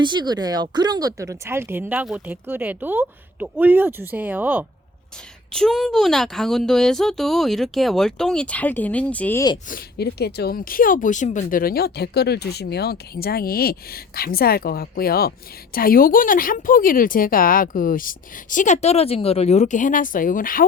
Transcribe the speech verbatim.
식을 해요. 그런 것들은 잘 된다고 댓글에도 또 올려주세요. 중부나 강원도에서도 이렇게 월동이 잘 되는지 이렇게 좀 키워보신 분들은요, 댓글을 주시면 굉장히 감사할 것 같고요. 자, 요거는 한 포기를 제가 그 씨가 떨어진 거를 요렇게 해놨어요. 요건